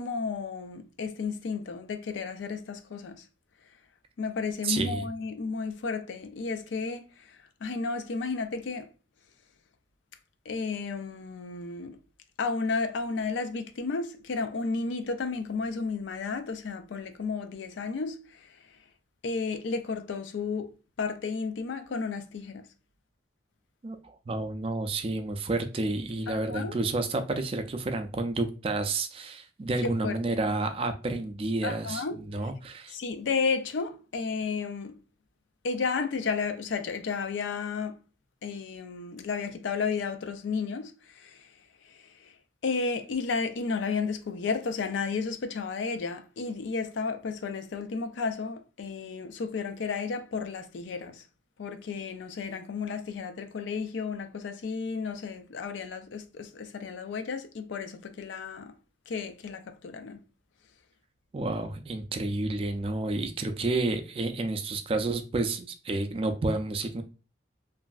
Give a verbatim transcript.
como este instinto de querer hacer estas cosas. Me parece Sí, muy, muy fuerte. Y es que, ay no, es que imagínate que em, a una, a una de las víctimas, que era un niñito también como de su misma edad, o sea, ponle como diez años, eh, le cortó su parte íntima con unas tijeras. aún no, sí, muy fuerte y, y la verdad Ajá. incluso hasta pareciera que fueran conductas de Qué alguna fuerte. manera aprendidas, Ajá. ¿no? Sí, de hecho, em, ella antes ya, le- o sea, ya, ya había, em, le había quitado la vida a otros niños, eh, y, la, y no la habían descubierto, o sea, nadie sospechaba de ella. Y, y esta, pues con este último caso, eh, supieron que era ella por las tijeras, porque no sé, eran como las tijeras del colegio, una cosa así, no sé, habrían las, es- es- estarían las huellas y por eso fue que la, que, que la capturaron. Wow, increíble, ¿no? Y creo que eh, en estos casos, pues, eh, no podemos ignorar.